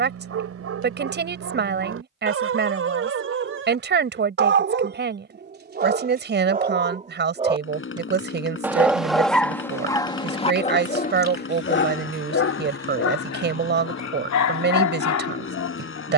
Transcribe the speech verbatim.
but continued smiling, as his manner was, and turned toward David's companion. Resting his hand upon the house table, Nicholas Higgins stood in the midst of the floor, his great eyes startled open by the news he had heard as he came along the court from many busy tongues.